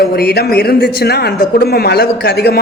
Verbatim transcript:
ஒரு இடம் இருந்துச்சுன்னா அந்த குடும்பம் அளவுக்கு அதிகமாக